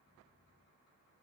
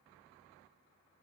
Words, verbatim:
(no speech)